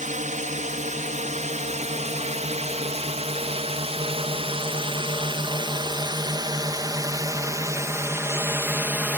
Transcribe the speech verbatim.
(no speech)